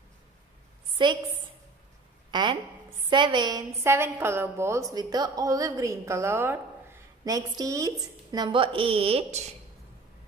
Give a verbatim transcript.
six and seven. seven color balls with the olive green color. Next is number eight.